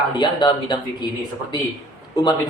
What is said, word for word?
kalian dalam bidang fikih ini, seperti Umar bin